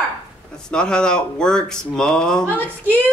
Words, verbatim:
That's not how that works, Mom. Well, excuse